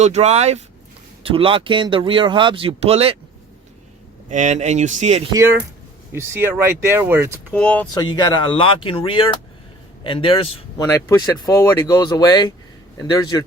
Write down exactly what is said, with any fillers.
drive to lock in the rear hubs. You pull it, and and you see it here. You see it right there where it's pulled. So you got a lock in rear, and there's, when I push it forward, it goes away, and there's your